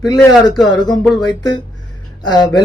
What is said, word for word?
பிள்ளையாருக்கு அருகம்புல் வைத்து